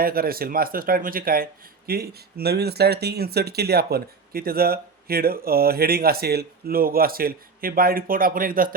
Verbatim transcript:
काय करायचं असेल, मास्टर स्लाईड म्हणजे काय की नवीन स्लाईड ती इन्सर्ट केली आपण की त्याचा हेड हेडिंग असेल, लोगो असेल, हे बाय डिफॉल्ट आपण एकदाच